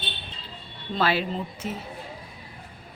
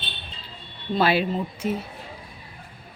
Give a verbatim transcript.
মায়ের মূর্তি।